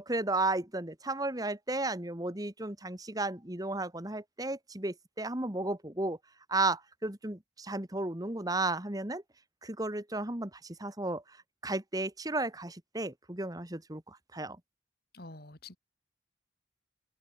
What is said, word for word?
그래도 아 있던데 참을미 할 때 아니면 뭐 어디 좀 장시간 이동하거나 할 때 집에 있을 때 한번 먹어 보고 '아 그래도 좀 잠이 덜 오는구나.' 하면은 그거를 좀 한번 다시 사서 갈 때 칠월 가실 때 복용을 하셔도 좋을 것 같아요. 어 진